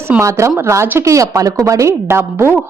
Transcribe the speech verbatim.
మాత్రం రాజకీయ పలుకుబడి, డబ్బు,